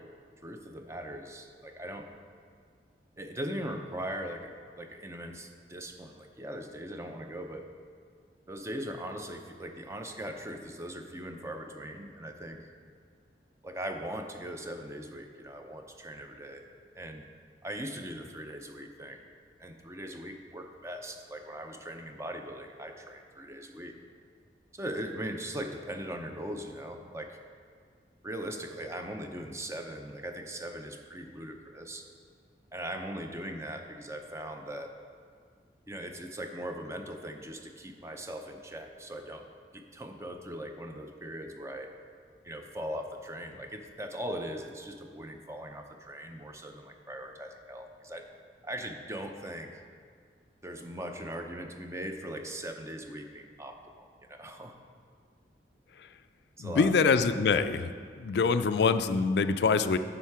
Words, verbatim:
truth of the matter is, like, I don't, it doesn't even require like like an immense discipline. Like, yeah, there's days I don't want to go, but those days are honestly, like, the honest to God truth is those are few and far between. And I think, like, I want to go seven days a week. You know, I want to train every day. And I used to do the three days a week thing, and three days a week worked best. Like, when I was training in bodybuilding, I trained three days a week. So, it, I mean, it's just, like, dependent on your goals, you know? Like, realistically, I'm only doing seven. Like, I think seven is pretty ludicrous. And I'm only doing that because I found that, you know, it's it's like more of a mental thing just to keep myself in check, so I don't don't go through like one of those periods where I, you know, fall off the train. Like, it's that's all it is. It's just avoiding falling off the train more so than like prioritizing health. Because I, I actually don't think there's much an argument to be made for like seven days a week being optimal. You know. Be that as it may, going from once and maybe twice a week